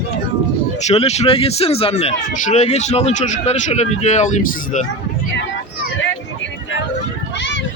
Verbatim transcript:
Şöyle şuraya geçseniz anne. Şuraya geçin, alın çocukları, şöyle videoya alayım sizde.